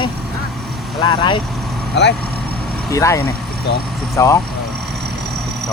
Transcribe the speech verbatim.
อะไรอะไรกี่ไร่เนี่ยสิบสองสิบสอง